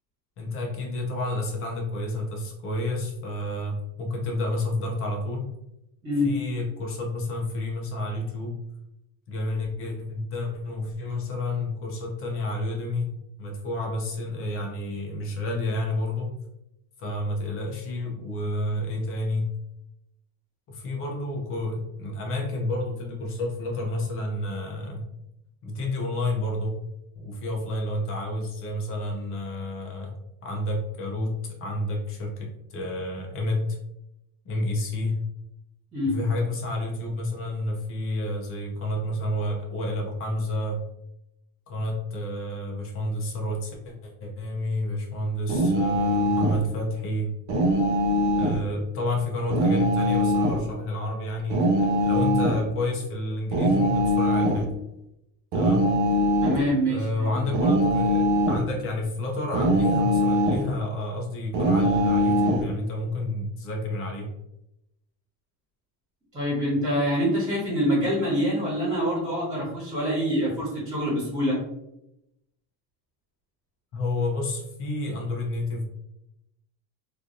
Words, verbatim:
انت اكيد طبعا الاساسيات عندك كويسه، بس كويس، فممكن تبدا مثلا في دارت على طول. امم. في كورسات مثلا فري مثلا على اليوتيوب جميلة جدا، وفي مثلا كورسات تانية على اليوديمي مدفوعة، بس يعني مش غالية يعني برضو، فما تقلقش. وايه تاني؟ وفي برضو كو... أماكن برضو بتدي كورسات فلاتر مثلا، آه، بتدي أونلاين برضو، وفي أوفلاين لو أنت عاوز، زي مثلا آه، عندك روت، عندك شركة إيمت، ام اي سي. وفي امم. حاجات مثلا على اليوتيوب، مثلا في آه، زي قناة مثلا وا- وائل أبو حمزة، قناة آه، باشمهندس ثروت سامي، باشمهندس آه، محمد فتحي. آه، طبعا في قنوات أجانب تانية، بس أنا برشح لك عربي يعني. لو أنت كويس في الإنجليزي ممكن تتفرج على أجنبي. تمام. تمام ماشي. آه، وعندك برضه آه، عندك يعني فلاتر ليها مثلا، ليها آه، قصدي قناة على على اليوتيوب، يعني أنت ممكن تذاكر من عليه. طيب انت يعني انت شايف ان المجال مليان، ولا انا برضو اقدر اخش والاقي فرصة شغل بسهولة؟ هو بص، في أندرويد نيتيف،